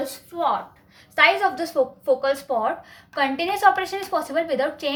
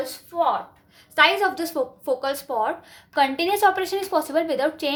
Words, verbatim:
spot. Size of this fo focal spot. Continuous operation is possible without change